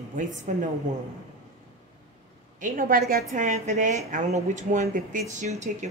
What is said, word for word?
Waits for no one. Ain't nobody got time for that. I don't know which one that fits you. Take your